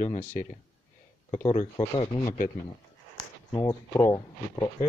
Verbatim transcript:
серия, которой хватает ну на пять минут. Но вот Pro и Pro